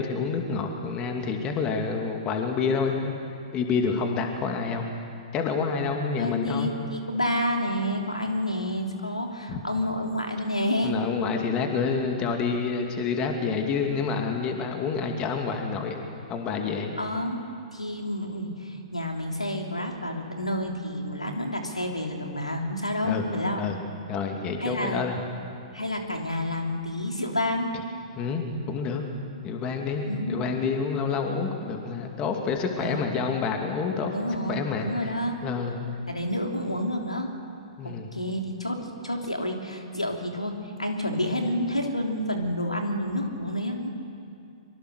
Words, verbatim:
Thì uống nước ngọt Việt Nam thì chắc là một vài lon bia thôi. Đi bia được không ta? Có ai không? Chắc đâu có ai đâu, nhà mình thôi. Thì thì có ba nè, có anh nè, có ông nội ông ngoại tôi nè. Ông nội ông ngoại thì lát nữa cho đi cho đi Grab về, chứ nếu mà anh với ba uống ai chở ông bà nội ông bà về. Ờ, thì nhà mình xe Grab vào được tận nơi thì một lát nữa đặt xe về là được mà, không sao đâu, Ừ, phải không? ừ, rồi vậy Hay chốt cái đó là đi. hay là cả nhà làm tí rượu vang. Ừ, cũng được. Rượu vang đi, Ừ, rượu vang đi uống lâu lâu uống cũng được mà, tốt về sức khỏe mà, cho ông bà cũng uống tốt Đúng sức khỏe rồi, mà. đúng rồi đó. Ờ, Cái đấy nữa cũng uống được nữa. ừ, Ok, thì chốt chốt rượu đi. Rượu thì thôi, anh chuẩn bị hết hết luôn phần đồ ăn, nước uống đấy á.